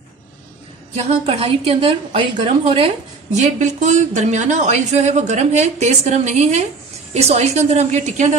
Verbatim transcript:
यहाँ कढ़ाई के अंदर ऑयल गरम हो रहा है। ये बिल्कुल दरमियाना ऑयल जो है वो गरम है, तेज गरम नहीं है। इस ऑयल के अंदर हम ये टिक्कियां